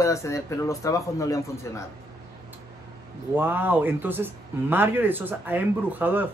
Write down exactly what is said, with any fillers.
puede acceder, pero los trabajos no le han funcionado. Wow, entonces Mario de Sosa ha embrujado